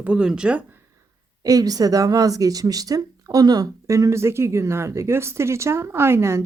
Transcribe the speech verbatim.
bulunca elbiseden vazgeçmiştim. Onu önümüzdeki günlerde göstereceğim. Aynen